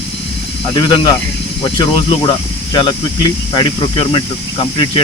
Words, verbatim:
అదేవిధంగా వచ్చే రోజుల్లో కూడా చాలా క్విక్లీ ప్యాడీ ప్రొక్యూర్మెంట్ కంప్లీట్ చేయడం